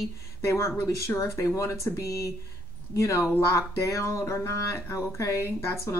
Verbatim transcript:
They weren't really sure if they wanted to be, you know, locked down or not. Okay, that's what